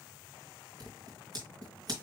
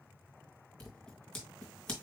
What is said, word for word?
(no speech)